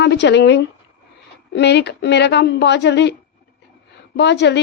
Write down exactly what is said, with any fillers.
वहाँ भी चलेंगे। मेरी मेरा काम बहुत जल्दी बहुत जल्दी